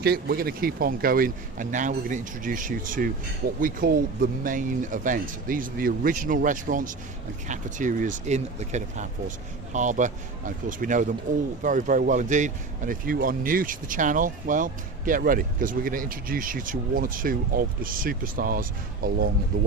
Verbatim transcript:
We're going to keep on going, and now we're going to introduce you to what we call the main event. These are the original restaurants and cafeterias in the Kinnegad Paphos Harbour, and of course we know them all very very well indeed. And if you are new to the channel, well, get ready, because we're going to introduce you to one or two of the superstars along the way.